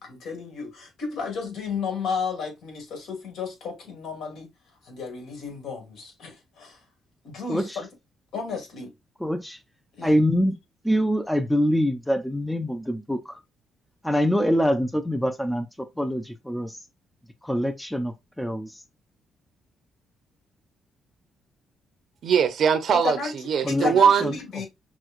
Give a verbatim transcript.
I'm telling you, people are just doing normal, like Minister Sophie, just talking normally, and they are releasing bombs. Drew, Coach, honestly. Coach, I feel, I believe that the name of the book, and I know Ella has been talking about an anthropology for us, The Collection of Pearls. Yes, the anthology, yes. The one. Be